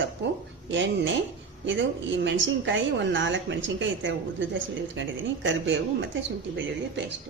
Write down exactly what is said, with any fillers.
ಸೊಪ್ಪು, ಎಣ್ಣೆ, ಇದು ಈ ಮೆಣಸಿನ್ಕಾಯಿ ಒಂದು ನಾಲ್ಕು ಮೆಣಸಿನ್ಕಾಯಿ ಈ ಥರ ಉದ್ದುದ ಸಿಡಿಟ್ಕೊಂಡಿದ್ದೀನಿ, ಕರಿಬೇವು ಮತ್ತು ಶುಂಠಿ ಬೆಳ್ಳುಳ್ಳಿ ಪೇಸ್ಟು.